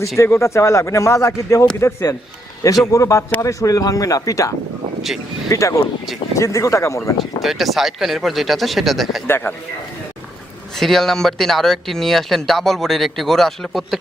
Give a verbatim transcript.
বিশটা গরুটা চাওয়া লাগবে না। মা কি দেহ কি দেখছেন, এসব গরু বাচ্চা হবে শরীর ভাঙবে না, পিটা জি পিটা গরু জি চিন্তিকেও টাকা মরবেন। তো এটা সাইড কান, এরপর যেটা আছে সেটা দেখাই দেখান। সিরিয়াল নাম্বার তিন আরও একটি নিয়ে আসলেন ডাবল বডির একটি গরু। আসলে প্রত্যেক